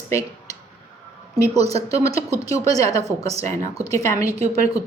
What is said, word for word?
respect भी बोल सकते हो, मतलब खुद के ऊपर ज़्यादा फोकस रहना, खुद के फैमिली के ऊपर, खुद